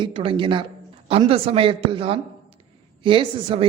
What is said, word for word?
தொடங்கினார். அந்த சமயத்தில்தான் இயேசு சபை